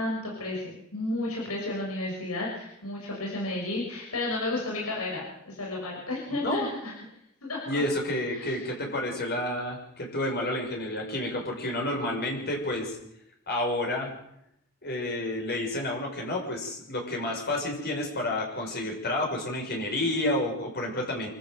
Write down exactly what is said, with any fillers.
tanto aprecio, mucho aprecio a la universidad, mucho aprecio a Medellín, pero no me gustó mi carrera, eso es lo malo. ¿No? ¿Y No. eso qué, qué, qué te pareció la, qué tuvo de malo la ingeniería química? Porque uno normalmente, pues, ahora eh, le dicen a uno que no, pues lo que más fácil tienes para conseguir trabajo es una ingeniería o, o, por ejemplo también